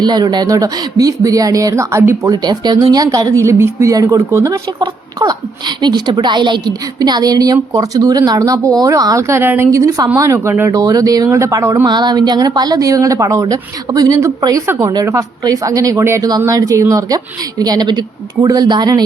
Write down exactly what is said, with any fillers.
എല്ലാവരും ഉണ്ടായിരുന്നു കേട്ടോ. ബീഫ് ബിരിയാണി ആയിരുന്നു, അടിപൊളി ടേസ്റ്റ് ആയിരുന്നു. ഞാൻ കരുതിയില്ല ബീഫ് ബിരിയാണി കൊടുക്കുമെന്ന്, പക്ഷേ കുറച്ച് കൊള്ളാം, എനിക്കിഷ്ടപ്പെട്ടു. I like it. പിന്നെ അത് കഴിഞ്ഞ് ഞാൻ കുറച്ച് ദൂരം നടന്നു. അപ്പോൾ ഓരോ ആൾക്കാരാണെങ്കിൽ ഇതിന് സമ്മാനമൊക്കെ ഉണ്ട് കേട്ടോ. ഓരോ ദൈവങ്ങളുടെ പടമുണ്ട്, മാതാവിൻ്റെ, അങ്ങനെ പല ദൈവങ്ങളുടെ പടമുണ്ട്. അപ്പോൾ ഇതിനെന്ത് പ്രൈസൊക്കെ ഉണ്ട് കേട്ടോ, ഫസ്റ്റ് പ്രൈസ് അങ്ങനെയൊക്കെ ഉണ്ട്. ഏറ്റവും നന്നായിട്ട് ചെയ്യുന്നവർക്ക്. എനിക്ക് അതിനെപ്പറ്റി കൂടുതൽ ധാരണ